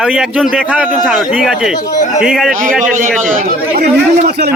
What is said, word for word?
ওই একজন দেখাও একজন ছাড়ো। ঠিক আছে ঠিক আছে ঠিক আছে ঠিক আছে।